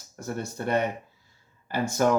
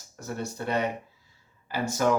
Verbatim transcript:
as it is today. And so